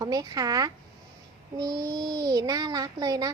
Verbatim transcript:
ไหมคะนี่น่ารักเลยนะ